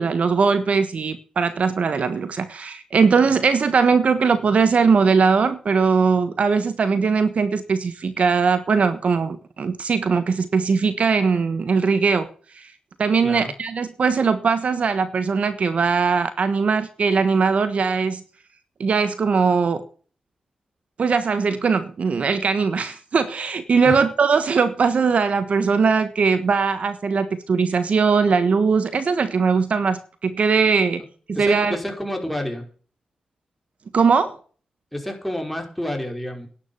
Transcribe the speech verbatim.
los golpes y para atrás, para adelante, lo que sea. Entonces, ese también creo que lo podría hacer el modelador, pero a veces también tienen gente especificada, bueno, como, sí, como que se especifica en el rigueo. También claro. eh, ya después se lo pasas a la persona que va a animar, que el animador ya es, ya es como, pues ya sabes, el, bueno, el que anima. Y luego todo se lo pasas a la persona que va a hacer la texturización, la luz. Ese es el que me gusta más, que quede... Que se vea... Ese es como tu área. ¿Cómo? Ese es como más tu área, digamos.